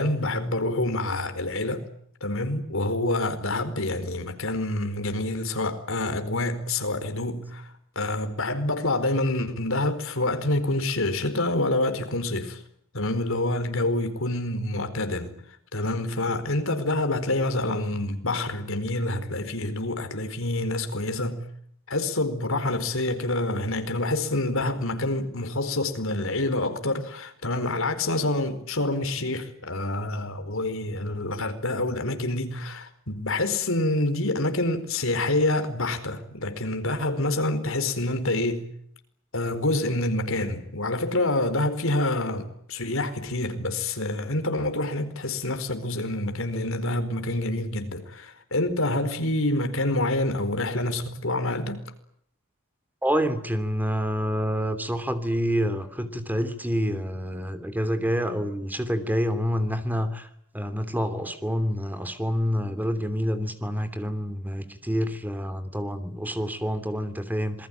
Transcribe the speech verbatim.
بحب أروحه مع العيلة. تمام. وهو دهب يعني مكان جميل، سواء آه، أجواء سواء هدوء. أه بحب أطلع دايما دهب في وقت ما يكونش شتاء ولا وقت يكون صيف. تمام. اللي هو الجو يكون معتدل. تمام. فأنت في دهب هتلاقي مثلا بحر جميل، هتلاقي فيه هدوء، هتلاقي فيه ناس كويسة. حس براحة نفسية كده هناك. أنا بحس إن دهب مكان مخصص للعيلة أكتر. تمام. على عكس مثلا شرم الشيخ آه والغردقة والأماكن دي، بحس إن دي أماكن سياحية بحتة. لكن دهب مثلا تحس إن أنت إيه، آه، جزء من المكان. وعلى فكرة دهب فيها سياح كتير، بس آه، أنت لما تروح هناك تحس نفسك جزء من المكان، لأن دهب مكان جميل جدا. أنت هل في مكان معين أو رحلة نفسك تطلع مع عيلتك؟ اه يمكن آه، بصراحة دي آه، خطة عيلتي آه، الأجازة الجاية أو الشتاء الجاي عموما إن احنا آه، نطلع أسوان. آه، أسوان آه، بلد جميلة بنسمع عنها كلام آه، كتير، آه، عن طبعا الأقصر وأسوان، طبعا أنت فاهم.